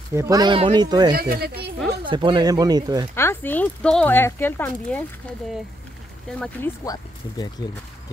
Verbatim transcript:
Se pone bien bonito este. ¿Mm? Se pone bien bonito este. Ah, sí. Todo, mm. es que él también. Es de, del Maquiliscuat. Aquí el